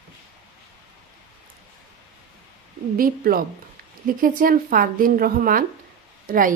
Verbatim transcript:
বিপ্লব লিখেছেন ফারদিন রহমান রাই।